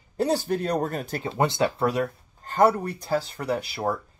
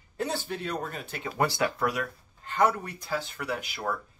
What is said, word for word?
In this video, we're going to take it one step further. How do we test for that short